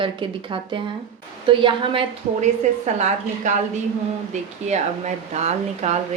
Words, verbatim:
करके दिखाते हैं। तो यहाँ मैं थोड़े से सलाद निकाल दी हूँ। देखिए अब मैं दाल निकाल रही